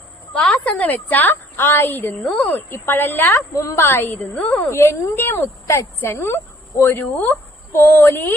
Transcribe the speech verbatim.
Was എന്ന് വെച്ചാ ആയിരുന്നു, ഇപ്പോഴല്ല മുമ്പായിരുന്നു. എന്റെ മുത്തച്ഛൻ ഒരു പോലീസ്